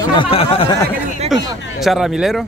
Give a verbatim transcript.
Charramilero.